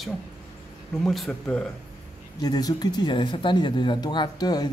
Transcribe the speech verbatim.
Le monde fait peur. Il y a des occultistes, il y a des satanistes, il y a des adorateurs.